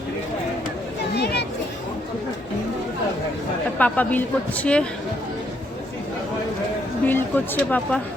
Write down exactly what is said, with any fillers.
পাপা বিল করছে বিল করছে পাপা।